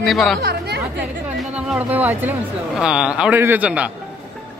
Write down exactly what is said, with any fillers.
നീ പറ. ആ അവിടെ എഴുതി വെച്ചണ്ടാ?